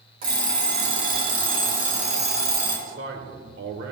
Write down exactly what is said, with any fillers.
Sorry, already.